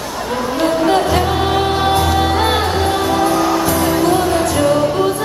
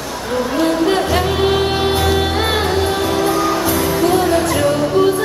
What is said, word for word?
我们的